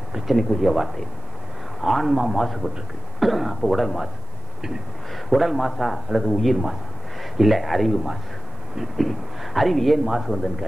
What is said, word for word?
பிரச்சனைக்குரிய வார்த்தை. ஆன்மா மாசுபட்டிருக்கு. அப்போ உடல் மாசு. உடல் மாசா அல்லது உயிர் மாசா? இல்லை, அறிவு மாசு. அறிவு ஏன் மாசு வந்ததுன்னு